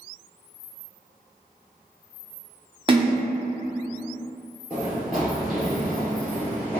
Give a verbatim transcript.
(no speech)